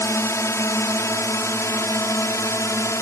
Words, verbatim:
(no speech)